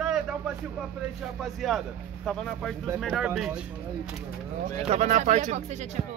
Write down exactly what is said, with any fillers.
Dá um passinho pra frente, rapaziada. Tava na parte dos melhores beats. Tava na parte...